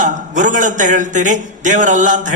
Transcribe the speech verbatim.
ಗುರುಗಳಂತ ಹೇಳ್ತೀರಿ, ದೇವರಲ್ಲ ಅಂತ